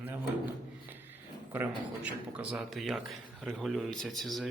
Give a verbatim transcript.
Не видно. Окремо хочу показати, як регулюються ці завіси.